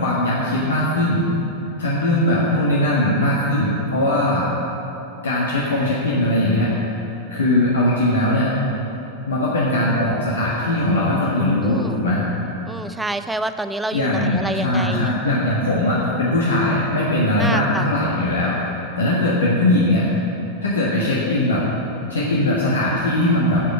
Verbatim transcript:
ความอยากคิดมากขึ้นทั้งเรื่องแบบนู่นนี่นั่นมากขึ้นเพราะว่าการเช็คคงเช็คอินอะไรอย่างเงี้ยคือเอาจริงๆแล้วเนี่ยมันก็เป็นการบอกสถานที่ของเราให้คนอื่นรู้อืมถูกไหมอืมใช่ๆว่าตอนนี้เราอยู่ไหนอย่างอะไรยังไงใช่ๆอย่างอย่างผมอะผมเป็นผู้ชายอะไม่เป็นอะไรอาค่ะมากเท่าไรอยู่แล้วแต่ถ้าเกิดเป็นผู้หญิงเนี่ยถ้าเกิดไปเช็กอินแบบเช็กอินแบบสถานที่ที่มันแบบ